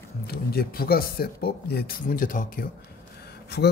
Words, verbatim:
이제 부가세법 예, 두 문제 더 할게요.